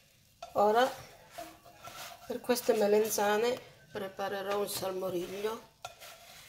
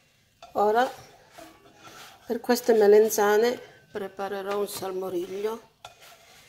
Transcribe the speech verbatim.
Ora per queste melenzane preparerò un salmoriglio